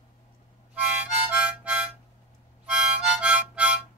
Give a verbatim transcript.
(no speech)